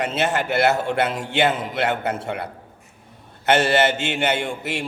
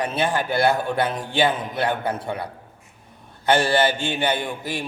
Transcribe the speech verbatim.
adalah orang yang melakukan sholat. Alladzina yuqim